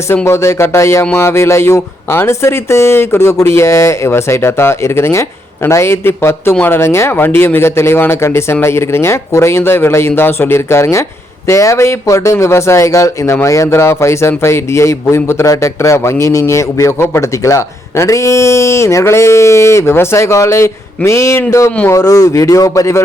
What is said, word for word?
பேசும்போது கட்டாயமாக விலையும் அனுசரித்து கொடுக்கக்கூடிய விவசாயிட்டாக தான் இருக்குதுங்க. ரெண்டாயிரத்தி பத்து மாடலுங்க. வண்டியும் மிக தெளிவான கண்டிஷனில் இருக்குதுங்க. குறைந்த விலையும் தான் சொல்லியிருக்காருங்க. தேவைப்படும் விவசாயிகள் இந்த Mahindra five seven five DI Bumiputera டிராக்டரை வாங்கி நீங்கள் உபயோகப்படுத்திக்கலாம். நன்றி நேர்களே. விவசாயிகளை மீண்டும் ஒரு வீடியோ பதிவு